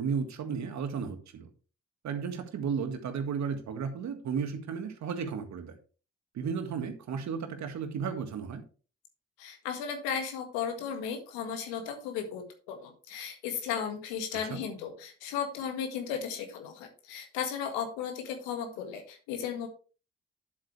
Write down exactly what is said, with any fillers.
ধর্মীয় উৎসব নিয়ে আলোচনা হচ্ছিল। তো একজন ছাত্রী বলল যে তাদের পরিবারে ঝগড়া হলে ধর্মীয় শিক্ষা মেনে সহজেই ক্ষমা করে দেয়। বিভিন্ন ধর্মে ক্ষমাশীলতাটাকে আসলে কিভাবে বোঝানো হয়? আসলে প্রায় সব বড় ধর্মেই ক্ষমাশীলতা খুবই গুরুত্বপূর্ণ। ইসলাম, খ্রিস্টান, আচ্ছা। হিন্দু সব ধর্মেই কিন্তু এটা শেখানো হয়। তাছাড়া অপরাধীকে ক্ষমা করলে নিজের